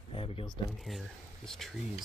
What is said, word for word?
Abigail's down here. This tree's